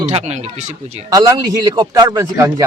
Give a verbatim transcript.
thak nang li pisi puji alang li helicopter ban si kang